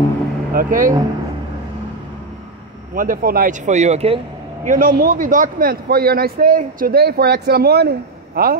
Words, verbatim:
Okay? Wonderful night for you, okay? You know movie document for your nice day? Today for extra money? Huh?